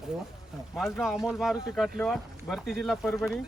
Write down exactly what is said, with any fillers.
माझं नाव अमोल मारुती काटलेवाड, भरती जिल्हा परभणी.